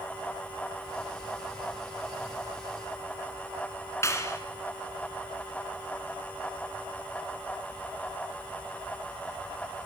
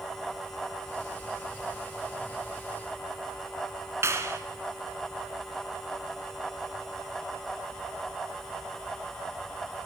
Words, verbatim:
(no speech)